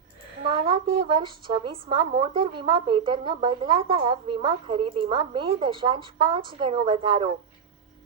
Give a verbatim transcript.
નાણાકીય વર્ષ છવ્વીસમાં મોટર વીમા પેટર્ન બદલાતા વીમા ખરીદીમાં બે દશાંશ પાંચ ગણો વધારો.